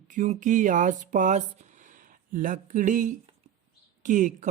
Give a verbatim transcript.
क्योंकि आसपास लकड़ी के